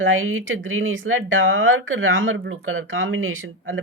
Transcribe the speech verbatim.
Light கிரீனிஷ்ல dark Ramar blue colour combination. அந்த